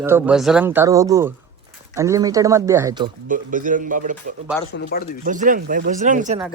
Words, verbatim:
તો બજરંગ તારું હોગું અનલિમિટેડ માં જ બે હે તો બજરંગ માં આપણે બારસો નું પાડી દઈશું. બજરંગ ભાઈ બજરંગ છે ના